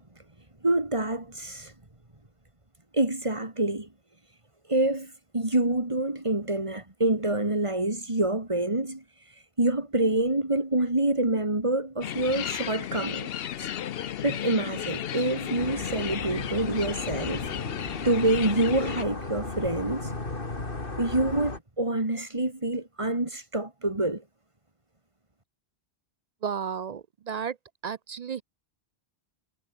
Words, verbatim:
No, that's exactly. If you don't interna- internalize your wins, your brain will only remember of your shortcomings. But imagine if you celebrated yourself the way you hype your friends, you would honestly feel unstoppable. Wow, that actually